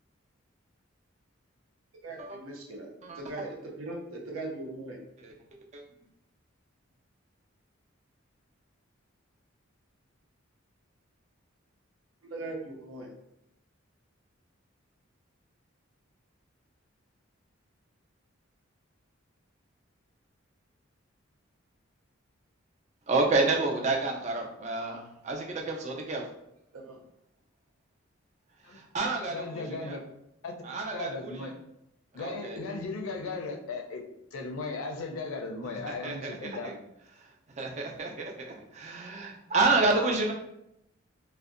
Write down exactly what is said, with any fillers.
تقاعد في مشكلة، تقاعد أنت بجد تقاعد يومين. تقاعد يومين. Oh, kayaknya mau gudakan karab. Asik kita kef sodi kef. تمام. Ana gad ana gad guli. Kan jiru gar gar termoy asal da gar moy. Ana gad guli shunu.